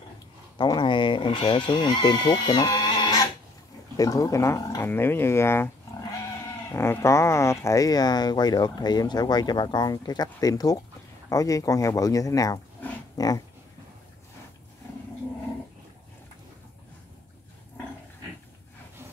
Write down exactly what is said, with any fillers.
Tối nay em sẽ xuống em tiêm thuốc cho nó, tiêm thuốc cho nó. À, nếu như à, à, có thể à, quay được thì em sẽ quay cho bà con cái cách tiêm thuốc đối với con heo bự như thế nào nha.